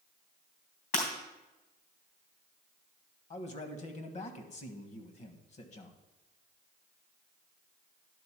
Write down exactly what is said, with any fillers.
I was rather taken aback at seeing you with him, said John.